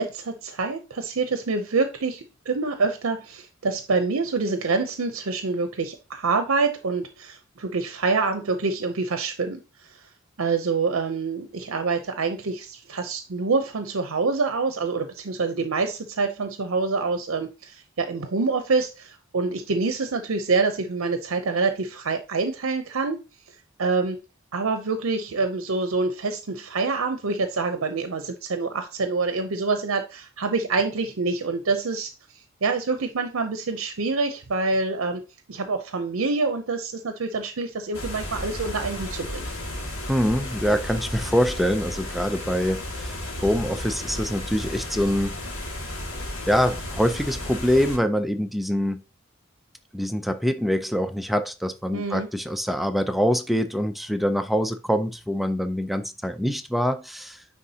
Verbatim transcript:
letzter Zeit passiert es mir wirklich immer öfter, dass bei mir so diese Grenzen zwischen wirklich Arbeit und wirklich Feierabend wirklich irgendwie verschwimmen. Also, ähm, ich arbeite eigentlich fast nur von zu Hause aus, also oder beziehungsweise die meiste Zeit von zu Hause aus, ähm, ja, im Homeoffice. Und ich genieße es natürlich sehr, dass ich mir meine Zeit da relativ frei einteilen kann. Ähm, aber wirklich ähm, so, so einen festen Feierabend, wo ich jetzt sage, bei mir immer siebzehn Uhr, achtzehn Uhr oder irgendwie sowas in der Art, habe ich eigentlich nicht. Und das ist, ja, ist wirklich manchmal ein bisschen schwierig, weil ähm, ich habe auch Familie und das ist natürlich dann schwierig, das irgendwie manchmal alles so unter einen Hut zu bringen. Mhm. Ja, kann ich mir vorstellen. Also gerade bei Homeoffice ist das natürlich echt so ein ja, häufiges Problem, weil man eben diesen diesen Tapetenwechsel auch nicht hat, dass man Mhm. praktisch aus der Arbeit rausgeht und wieder nach Hause kommt, wo man dann den ganzen Tag nicht war.